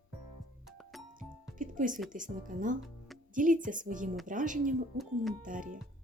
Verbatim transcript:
Підписуйтесь на канал, діліться своїми враженнями у коментарях.